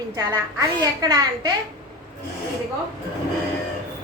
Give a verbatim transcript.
అది ఎక్కడ అంటే ఇదిగో